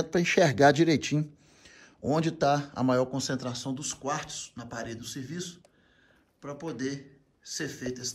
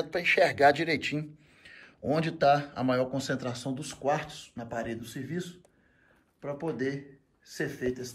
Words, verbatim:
para enxergar direitinho onde está a maior concentração dos quartos na parede do serviço para poder ser feito esse